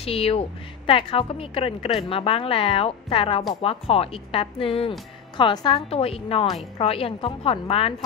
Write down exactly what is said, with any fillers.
ชิลแต่เขาก็มีเกริ่นๆมาบ้างแล้วแต่เราบอกว่าขออีกแป๊บนึงขอสร้างตัวอีกหน่อยเพราะยังต้องผ่อนบ้าน